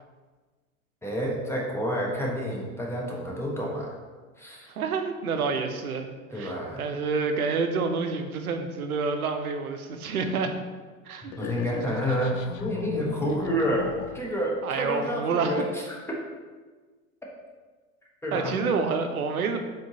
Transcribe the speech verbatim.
诶，在国外看电影，大家懂的都懂啊，那倒也是，对吧？但是感觉这种东西不是很值得浪费我的时间。不是应该，嗯，嗯猴哥，这个哎呦，他们家服了。会员制，对哎，其吧？实我很我没